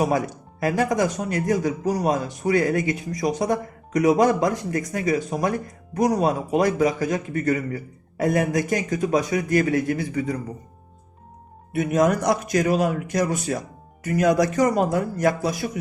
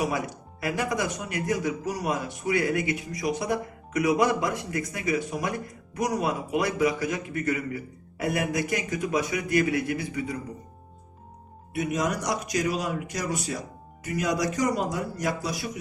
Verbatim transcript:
Somali. Her ne kadar son yedi yıldır bu unvanı Suriye ele geçirmiş olsa da Global Barış İndeksine göre Somali bu unvanı kolay bırakacak gibi görünmüyor. Ellerindeki en kötü başarı diyebileceğimiz bir durum bu. Dünyanın akciğeri olan ülke Rusya. Dünyadaki ormanların yaklaşık